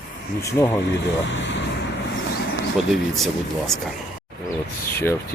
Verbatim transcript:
нічного відео. Подивіться, будь ласка. От ще